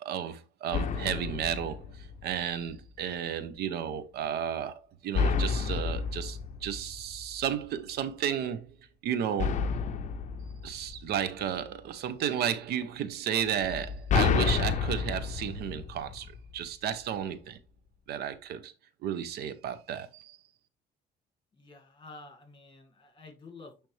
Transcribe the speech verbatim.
of of heavy metal, and and you know uh you know just uh just just something something you know s- like uh something like you could say that I wish I could have seen him in concert. Just that's the only thing that I could really say about that. Yeah, I mean, I, I do love